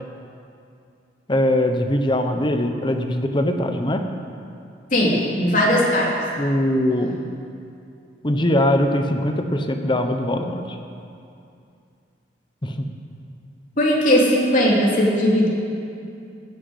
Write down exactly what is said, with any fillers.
É, divide a alma dele, ela é dividida pela metade, não é? Sim, em várias partes. O, o diário tem cinquenta por cento da alma do Voldemort. Por que cinquenta se ele divide?